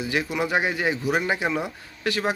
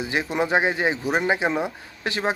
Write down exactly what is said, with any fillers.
যে কোনো জায়গায় যে ঘুরেন না কেন বেশিরভাগ